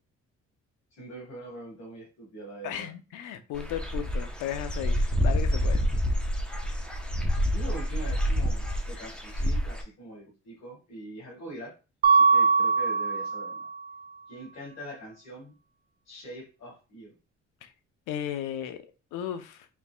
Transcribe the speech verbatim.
Siento que fue una pregunta muy estúpida la de ella. Punto es punto, tres a seis. Dale que se puede. Y la última es como de cancioncita, así como de gustico, y es algo viral, así que creo que debería saberla. ¿Quién canta la canción Shape of You? Eh, uff,